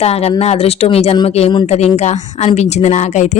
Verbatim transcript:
తాగన్న అదృష్టం ఈ జన్మకి ఏముంటది ఇంకా అనిపించింది నాకైతే.